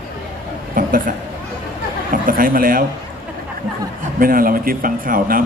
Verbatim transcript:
ปักตะไคร้ปักตะไคร้มาแล้วไม่นานเราเมื่อกี้ฟังข่าวน้ำ